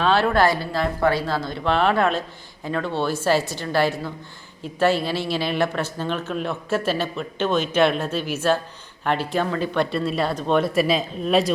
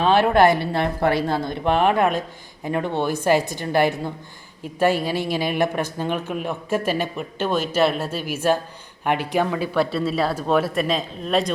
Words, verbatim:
ആരോടായാലും ഞാൻ പറയുന്നതാണ്. ഒരുപാട് ആൾ എന്നോട് വോയിസ് അയച്ചിട്ടുണ്ടായിരുന്നു, ഇത്ത ഇങ്ങനെ ഇങ്ങനെയുള്ള പ്രശ്നങ്ങൾക്കുള്ളൊക്കെ തന്നെ പെട്ടുപോയിട്ടാണ് ഉള്ളത്, വിസ അടിക്കാൻ വേണ്ടി പറ്റുന്നില്ല, അതുപോലെ തന്നെ ഉള്ള